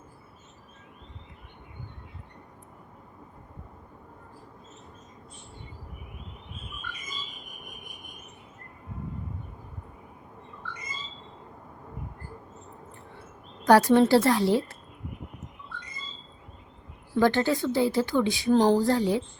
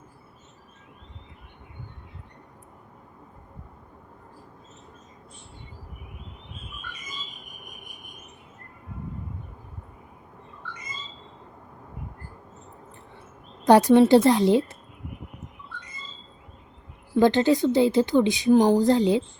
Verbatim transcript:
पाच मिनटं झालेत. बटाटे सुद्धा इथे थोडीशी मऊ झालेत.